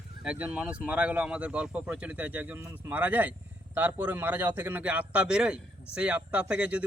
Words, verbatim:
একজন মানুষ মারা গেল, আমাদের গল্প প্রচলিত আছে একজন মানুষ মারা যায়, তারপরে মারা যাওয়া থেকে নাকি আত্মা বেরোয়, সেই আত্মা থেকে যদি